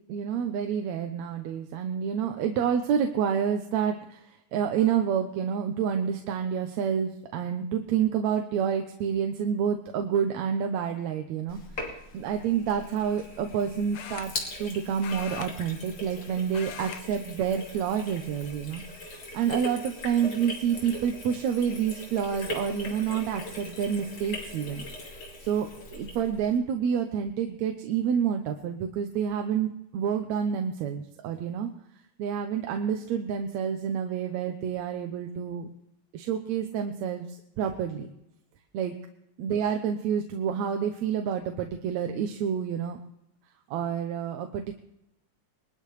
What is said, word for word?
you know, very rare nowadays. And, you know, it also requires that uh, inner work, you know, to understand yourself and to think about your experience in both a good and a bad light, you know. I think that's how a person starts to become more authentic, like when they accept their flaws as well, you know. And a lot of times we see people push away these flaws or, you know, not accept their mistakes even. So for them to be authentic gets even more tougher because they haven't worked on themselves, or, you know, they haven't understood themselves in a way where they are able to showcase themselves properly. Like they are confused wh- how they feel about a particular issue, you know, or uh, a particular